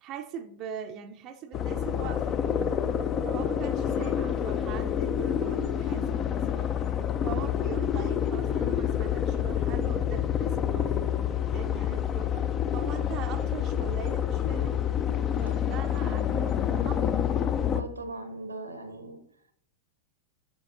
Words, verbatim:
حاسب يعني حاسب الناس اللي واقفة، هو ما كانش ساكت ولا عدل، حاسب مثلا فهو بيقول طيب خلاص أنا ما سمعتكش ولا حاجة قدام الناس اللي واقفة، يعني هو أنت أطرش ولا إيه مش فاهم. لا لا طبعا ده يعني